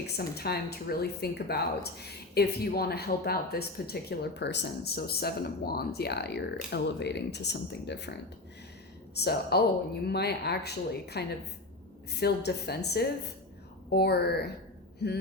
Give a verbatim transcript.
take some time to really think about if you want to help out this particular person. So Seven of Wands, yeah, you're elevating to something different. So, oh, you might actually kind of feel defensive or